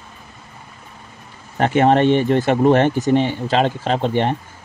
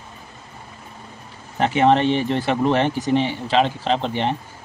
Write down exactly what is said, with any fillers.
ताकि हमारा ये जो इसका ग्लू है किसी ने उचाड़ के ख़राब कर दिया है